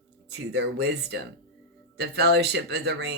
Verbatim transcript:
to their wisdom. The Fellowship of the Ring